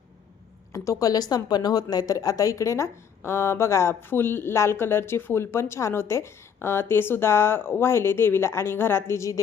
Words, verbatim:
तो कलश संपन्न होत नाही. तर आता इकडे ना बघा फूल, लाल कलरचे फूल पण छान होते, ते सुद्धा वाहिले देवीला. आणि घरातली जी